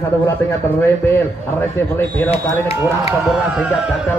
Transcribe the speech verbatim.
Satu bola tinggal terlempar, resep Libero kali ini kurang sempurna sehingga gagal